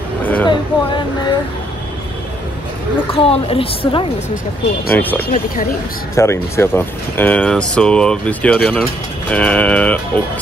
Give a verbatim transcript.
Och så ska vi på en eh, lokal restaurang som vi ska på också. Exakt. Som heter Karims. Karims heter den. Eh, så vi ska göra det nu. Eh, och